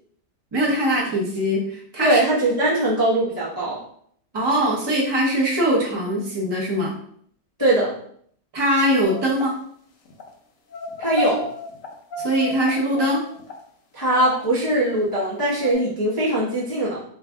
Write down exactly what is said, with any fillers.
没有太大体积，它对，它只是单纯高度比较高。哦，所以它是瘦长型的是吗？对的，它有灯吗？它有，所以它是路灯。它不是路灯，但是已经非常接近了。